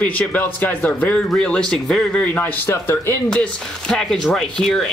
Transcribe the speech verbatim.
championship belts, guys. They're very realistic, very, very nice stuff. They're in this package right here.